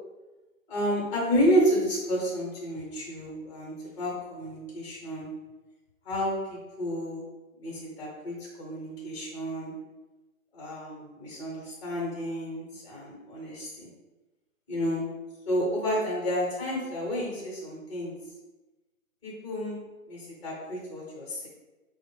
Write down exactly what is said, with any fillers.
Um, I've been meaning to discuss something with you. Um, it's about communication, how people misinterpret communication, um, misunderstandings, and honesty. You know, so over time, there are times that when you say some things, people misinterpret what you're saying.